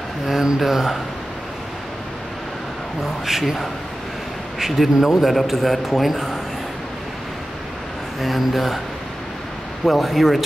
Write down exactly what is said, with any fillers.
And uh, well, she she didn't know that up to that point. And uh, well, you're at